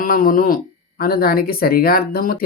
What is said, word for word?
బ్రహ్మమును అను దానికి సరిగా అర్థము